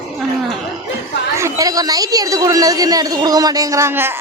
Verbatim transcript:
எனக்கு ஒரு நைட்டி எடுத்து கொடுனதுக்கு இன்னும் எடுத்து கொடுக்க மாட்டேங்கிறாங்க.